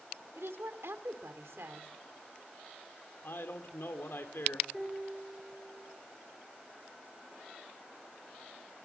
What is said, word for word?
It is what everybody says. I don't know what I fear.